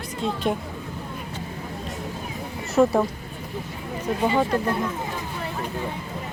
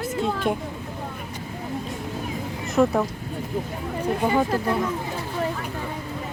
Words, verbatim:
Скільки? Що там? Це багато-багато.